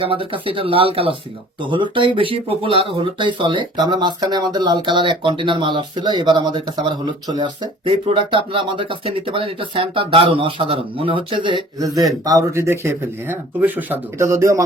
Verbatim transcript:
আমাদের কাছে এটা লাল কালার ছিল, তো হলুদটাই বেশি পপুলার, হলুদটাই চলে। তো আমরা মাঝখানে আমাদের লাল কালার এক কন্টেনার মাল আসছিল, এবার আমাদের কাছে আবার হলুদ চলে আসছে। তো এই প্রোডাক্টটা আপনারা আমাদের কাছ থেকে নিতে পারেন। এটা স্যান্ডটা দারুণ, অসাধারণ, মনে হচ্ছে যে জেল পাউরুটি দিয়ে খেয়ে ফেলি। হ্যাঁ, খুবই সুস্বাদু। এটা যদিও